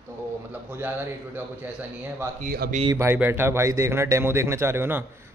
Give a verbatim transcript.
तो मतलब हो जाएगा रेट वेट का, कुछ ऐसा नहीं है। बाकी अभी भाई बैठा है, भाई देखना डेमो देखना चाह रहे हो ना